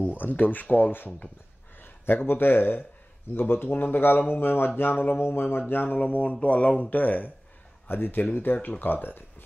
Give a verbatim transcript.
అని తెలుసుకోవాల్సి ఉంటుంది. లేకపోతే ఇంకా బతుకున్నంతకాలము మేము అజ్ఞానులము మేము అజ్ఞానులము అంటూ అలా ఉంటే అది తెలివితేటలు కాదు. అది